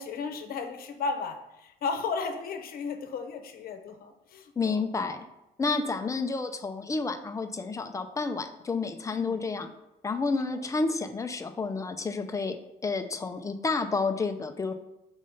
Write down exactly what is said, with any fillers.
学生时代就吃半碗，然后后来就越吃越多，越吃越多。明白，那咱们就从一碗，然后减少到半碗，就每餐都这样。然后呢，餐前的时候呢，其实可以呃从一大包这个，比如